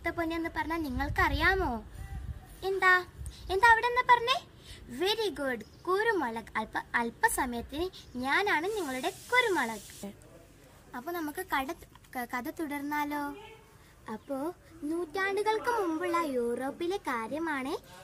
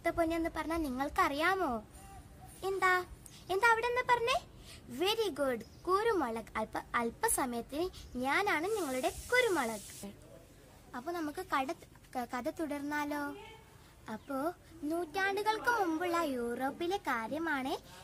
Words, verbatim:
പൊന്നു എന്ന് പറഞ്ഞാൽ നിങ്ങൾക്ക് അറിയാമോ? എന്താ എന്താ അവിടെ എന്താ പറഞ്ഞേ? വെരി ഗുഡ്, കുരുമുളക്. അല്പ അല്പസമയത്തിന് ഞാനാണ് നിങ്ങളുടെ കുരുമുളക്. അപ്പൊ നമുക്ക് കട കഥ തുടർന്നാലോ? അപ്പോ നൂറ്റാണ്ടുകൾക്ക് മുമ്പുള്ള യൂറോപ്പിലെ കാര്യമാണ്